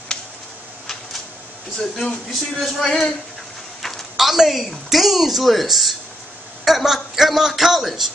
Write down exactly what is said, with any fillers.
He said, dude, you see this right here? I made Dean's List at my at my college.